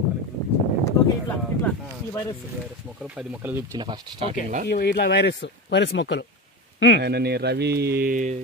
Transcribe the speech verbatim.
okay ఇట్లా ఇట్లా ఈ వైరస్ వైరస్ మొక్కలు పది మొక్కలు చూపించిన ఫస్ట్ స్టార్టింగ్ లా ఇట్లా వైరస్ వైరస్ మొక్కలు నేను రవి